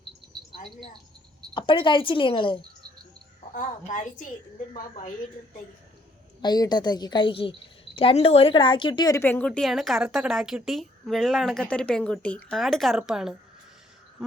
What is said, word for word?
അപ്പോഴും കഴിച്ചില്ലേ ഞങ്ങള്? വൈകിട്ടത്തേക്ക് കഴിക്കി. രണ്ട് ഒരു കിടാക്കുട്ടി ഒരു പെൺകുട്ടിയാണ്. കറുത്ത കിടാക്കുട്ടി, വെള്ള അണക്കത്തെ ഒരു പെൺകുട്ടി. ആട് കറുപ്പാണ്.